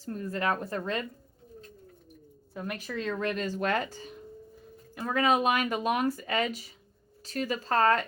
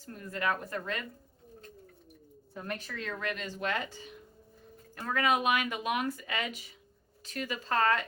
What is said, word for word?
smooth it out with a rib. So make sure your rib is wet. And we're going to align the long edge to the pot